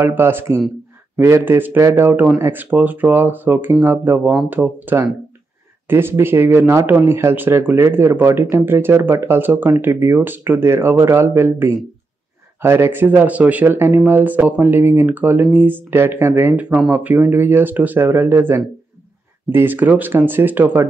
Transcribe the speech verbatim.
called basking, where they spread out on exposed rocks, soaking up the warmth of the sun. This behavior not only helps regulate their body temperature but also contributes to their overall well-being. Hyraxes are social animals, often living in colonies that can range from a few individuals to several dozen. These groups consist of a